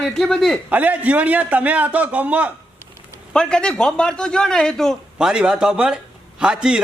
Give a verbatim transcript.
એટલી બધી અલે જીવણિયા તમે આ તો ગામમાં પણ કદી ગોમ મારતો જો ને તું મારી વાત સાંભળ સાચી